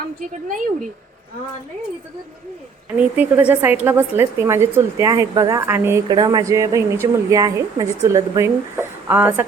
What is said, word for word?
आमच्या इकडे नाही एवढी. आणि इथे इकडं ज्या साईडला बसलेत ती माझी चुलते आहेत बघा. आणि इकडं माझ्या बहिणीची मुलगी आहे, म्हणजे चुलत बहीण.